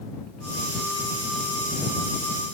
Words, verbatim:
(no speech)